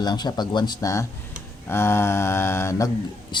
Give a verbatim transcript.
lang siya pag once na uh, nag